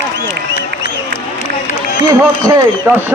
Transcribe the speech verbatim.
কি হচ্ছে দর্শক?